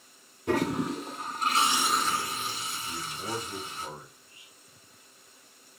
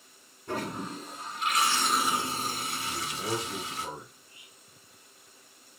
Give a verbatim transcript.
Reinforcement particles.